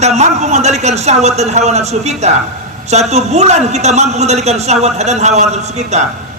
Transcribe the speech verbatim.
kita mampu mengendalikan syahwat dan hawa nafsu kita. Satu bulan kita mampu mengendalikan syahwat dan hawa nafsu kita.